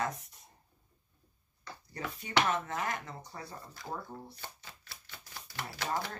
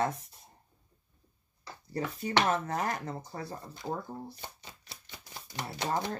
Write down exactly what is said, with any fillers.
Get a few more on that, and then we'll close out with oracles. My daughter